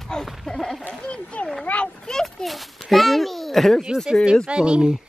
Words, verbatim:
My sister's funny. Her, her sister, sister is funny. funny.